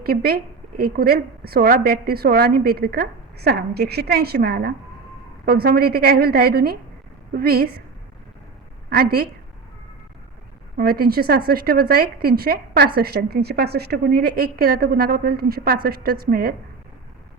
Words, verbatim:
की बे एक उरेल सोळा बॅग सोळा आणि बे त्रिका सहा म्हणजे एकशे त्र्याऐंशी मिळाला. कंसामध्ये इथे काय होईल दहा दोन्ही वीस अधिक तीनशे सहासष्ट वजा एक तीनशे पासष्ट आणि तीनशे पासष्ट गुणिले एक केला तर गुणाकार आपल्याला तीनशे पासष्टच मिळेल.